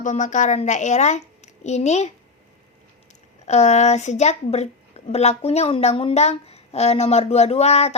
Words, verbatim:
pemekaran daerah ini eh, sejak ber, berlakunya Undang-Undang eh, Nomor dua puluh dua